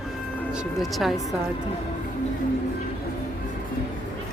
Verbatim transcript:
Şurada çay saati.